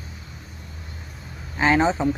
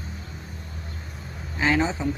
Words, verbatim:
Ai nói không